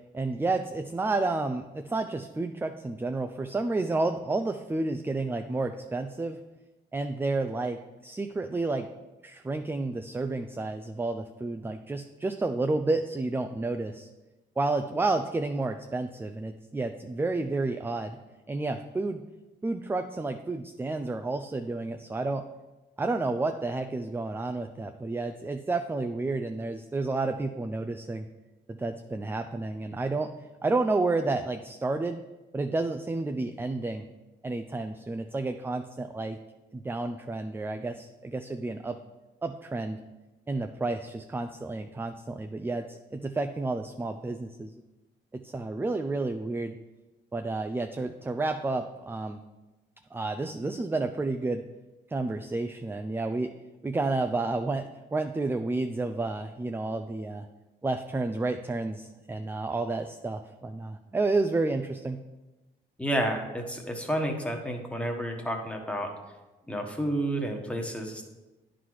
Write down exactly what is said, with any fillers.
And yeah, it's, it's not um it's not just food trucks in general. For some reason, all all the food is getting like more expensive, and they're like secretly like shrinking the serving size of all the food, like just just a little bit, so you don't notice while it's while it's getting more expensive. And it's yeah, it's very very odd. And yeah, food food trucks and like food stands are also doing it. So I don't I don't know what the heck is going on with that, but yeah, it's it's definitely weird, and there's there's a lot of people noticing that that's been happening, and I don't I don't know where that like started, but it doesn't seem to be ending anytime soon. It's like a constant like downtrend, or I guess I guess it'd be an up uptrend in the price, just constantly and constantly. But yeah, it's it's affecting all the small businesses. It's uh, really really weird. But uh, yeah, to to wrap up, um, uh, this this has been a pretty good conversation, and yeah, we we kind of uh, went went through the weeds of uh, you know all the uh, left turns, right turns, and uh, all that stuff. And uh, it, it was very interesting. Yeah, it's it's funny because I think whenever you're talking about you know food and places